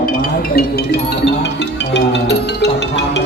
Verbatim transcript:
ไม้ไปบูชาพระประธาน